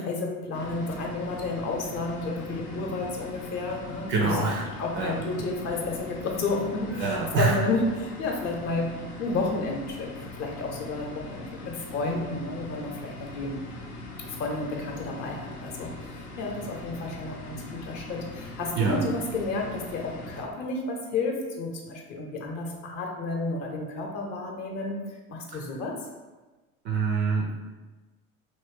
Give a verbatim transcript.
Reise planen, drei Monate im Ausland, irgendwie Urlaub so ungefähr, ne? Genau. Auch kein glutenfreies Essen gibt und so. Ja. Dann, ja, vielleicht mal ein Wochenendtrip, vielleicht auch sogar ein Wochenendtrip mit Freunden, ne? Wo man vielleicht noch die Freunde und Bekannte dabei hat. Also ja, das ist auf jeden Fall schon ein ganz guter Schritt. Hast du ja. sowas gemerkt, dass dir auch körperlich was hilft? So zum Beispiel irgendwie anders atmen oder den Körper wahrnehmen? Machst du sowas? Mm,